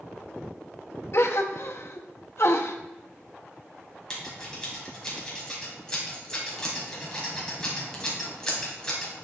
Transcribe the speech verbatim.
(no speech)